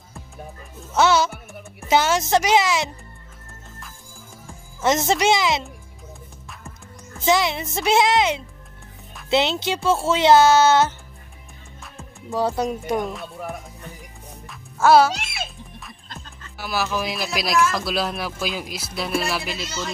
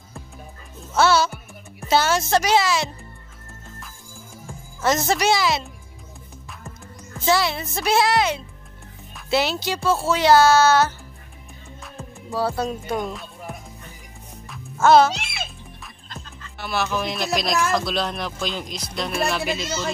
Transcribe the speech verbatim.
Oh, tama sasabihin. Ano sasabihin? Sen, ano sasabihin? Thank you po, kuya. Batang to. Ah. Mga kaunin na pinagkakaguluhan na po yung isda na nabili po